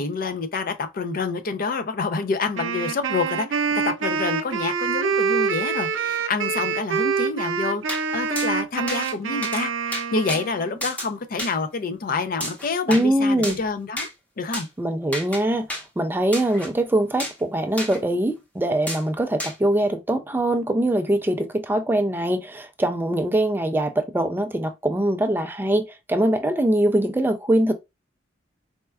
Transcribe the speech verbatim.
Hiện lên người ta đã tập rần rần ở trên đó rồi, bắt đầu bạn vừa ăn bạn vừa sốt ruột rồi đó, người ta tập rần rần, có nhạc, có nhún, có vui vẻ rồi, ăn xong cái là hứng chí nhào vô, ơ, tức là tham gia cùng với người ta. Như vậy đó là lúc đó không có thể nào là cái điện thoại nào mà nó kéo bạn đi xa được hết Ừm. trơn đó, được hông? Mình hiểu nha. Mình thấy, ơ, những cái phương pháp của bạn nó gợi ý để mà mình có thể tập yoga được tốt hơn, cũng như là duy trì được cái thói quen này trong một những cái ngày dài bận rộn á, thì nó cũng rất là hay. Cảm ơn bạn rất là nhiều vì những cái lời khuyên thực